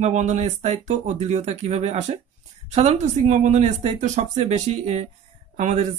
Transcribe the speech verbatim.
Sigma বন্ধনের স্থায়িত্ব ও দৃঢ়তা কিভাবে আসে। সাধারণত সিগমা বন্ধনের স্থায়িত্ব সবচেয়ে বেশি আমাদের